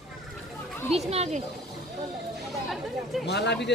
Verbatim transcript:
बीच में आगे माला भी